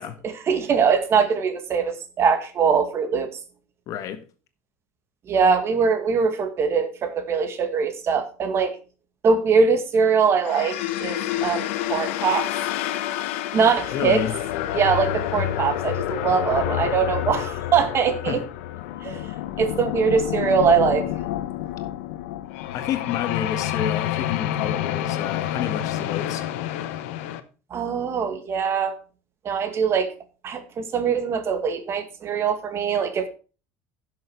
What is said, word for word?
Yeah. You know, it's not going to be the same as actual Fruit Loops. Right. Yeah, we were we were forbidden from the really sugary stuff. And like the weirdest cereal I like is um, Corn Pops. Not Kix. Yeah, like the Corn Pops. I just love them, and I don't know why. It's the weirdest cereal I like. I think my weirdest cereal, if you can call it, is uh, Honey Bunches of Oats. Oh yeah. No, I do like. I, for some reason, that's a late night cereal for me. Like if